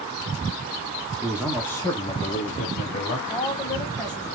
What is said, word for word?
He was almost certain of the little things in their left. All the little presents.